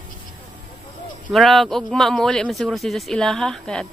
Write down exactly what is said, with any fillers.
Marag ugma mo uli man siguro si Jas Ilaha kaya